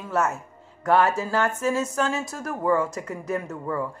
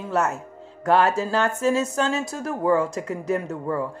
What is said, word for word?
life. God did not send his son into the world to condemn the world,